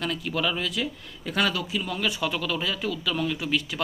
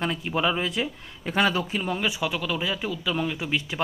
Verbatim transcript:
এখানে কি বলা রয়েছে, এখানে দক্ষিণবঙ্গের সতর্কতা উঠে যাচ্ছে, উত্তরবঙ্গে একটু বৃষ্টিপাত